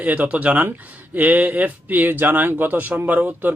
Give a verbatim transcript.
এ তথ্য জানান। এএফপি জানায় গত সোমবার উত্তর